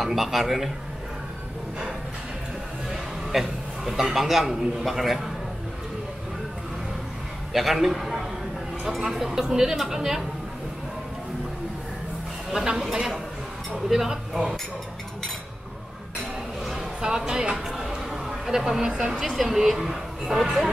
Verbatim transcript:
Kentang bakarnya nih. Eh, kentang panggang bakar ya. Ya kan nih? Masuk terus sendiri makan ya. Nggak tambah kayak gede banget. Saladnya ya. Ada parmesan cheese yang di serupin.